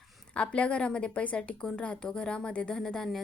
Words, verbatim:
आपल्या घरामध्ये पैसा टिकून राहतो. घरामध्ये धनधान्य